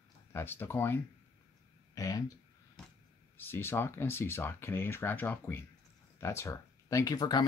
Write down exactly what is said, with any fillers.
That's the coin. And Seesaw and Seesaw, Canadian Scratch-Off Queen. That's her. Thank you for coming.